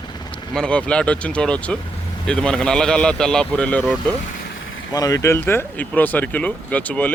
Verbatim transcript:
మనకు ఫ్లాట్ వచ్చింది చూడవచ్చు. ఇది మనకు నల్లగల్ల తెల్లాపూర్ వెళ్ళే రోడ్డు. మనం ఇటు వెళ్తే ఇప్రో సర్కిల్, గచ్చిబౌలి,